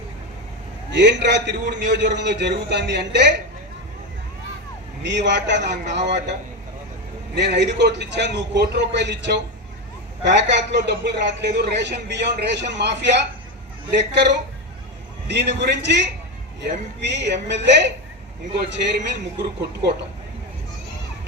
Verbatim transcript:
ఏంట్రా తిరువూరు నియోజకవర్గంలో జరుగుతుంది అంటే నీ వాటా నాకు నా వాటా, నేను ఐదు కోట్లు ఇచ్చాను నువ్వు కోటి రూపాయలు ఇచ్చావు, ప్యాకాట్లో డబ్బులు రావట్లేదు, రేషన్ బియ్యం రేషన్ మాఫియా లెక్కరు. దీని గురించి ఎంపీ ఎమ్మెల్యే ఇంకో చైర్మన్ ముగ్గురు కొట్టుకోవటం.